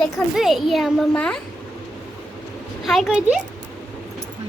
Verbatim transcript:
ଦେଖନ୍ତୁ ଇଏ ଆମ ମା ହାଇ କହିଦିଏ